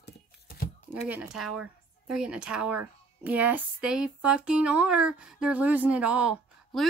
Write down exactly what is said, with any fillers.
They're getting a tower. They're getting a tower. Yes, they fucking are. They're losing it all. Losing